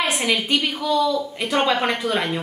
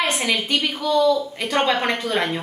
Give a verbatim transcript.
Es en el típico, esto lo puedes poner todo el año,